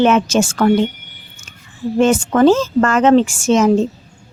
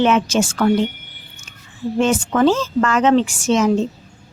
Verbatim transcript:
Add చేసుకోండి. వేసుకొని బాగా మిక్స్ చేయండి.